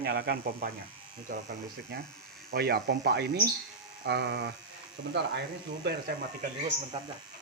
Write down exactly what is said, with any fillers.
Nyalakan pompanya, ini colokan listriknya. Oh ya, pompa ini uh, sebentar, airnya super, saya matikan dulu sebentar dah.